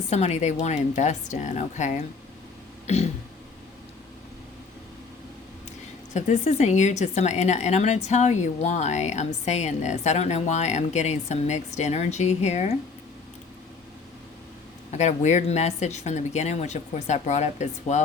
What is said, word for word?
somebody they want to invest in, okay? So if this isn't you to somebody, and, and I'm going to tell you why I'm saying this. I don't know why I'm getting some mixed energy here. I got a weird message from the beginning, which of course I brought up as well.